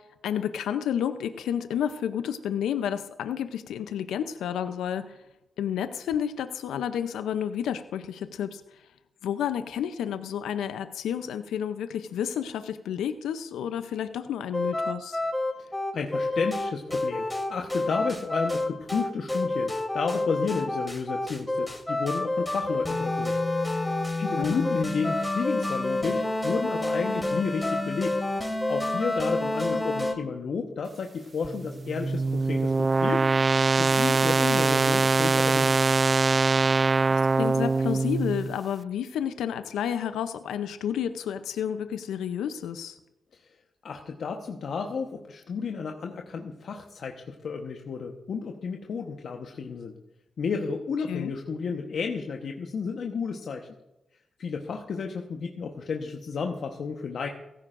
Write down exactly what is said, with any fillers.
Eine Bekannte lobt ihr Kind immer für gutes Benehmen, weil das angeblich die Intelligenz fördern soll. Im Netz finde ich dazu allerdings aber nur widersprüchliche Tipps. Woran erkenne ich denn, ob so eine Erziehungsempfehlung wirklich wissenschaftlich belegt ist oder vielleicht doch nur ein Mythos? Ein verständliches Problem. Achte dabei vor allem auf geprüfte Studien. Darauf basieren nämlich seriöse Erziehungstipps. Die wurden auch von Fachleuten veröffentlicht. Viele Mythen hingegen klingen zwar logisch, wurden aber eigentlich nie richtig belegt. Auch hier gerade beim angesprochenen Thema Lob, da zeigt die Forschung, dass ehrliches, konkretes Lob Klingt sehr plausibel, aber wie finde ich denn als Laie heraus, ob eine Studie zur Erziehung wirklich seriös ist? Achtet dazu darauf, ob die Studie in einer anerkannten Fachzeitschrift veröffentlicht wurde und ob die Methoden klar beschrieben sind. Mehrere Okay. unabhängige Studien mit ähnlichen Ergebnissen sind ein gutes Zeichen. Viele Fachgesellschaften bieten auch verständliche Zusammenfassungen für Laien.